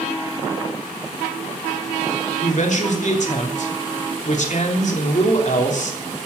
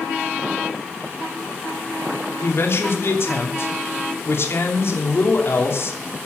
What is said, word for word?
He ventures the attempt, which ends in little else